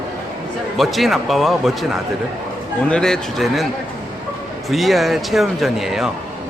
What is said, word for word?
멋진 아빠와 멋진 아들은 오늘의 주제는 브이알 체험전이에요.